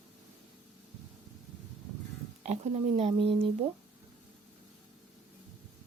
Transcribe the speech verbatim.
এখন আমি নামিয়ে নিব।